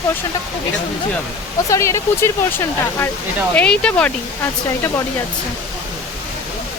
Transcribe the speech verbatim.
পোরশনটা খুবই সুন্দর। ও সরি, এটা কুচির পোরশনটা, আর এইটা বডি। আচ্ছা, এটা বডি যাচ্ছে।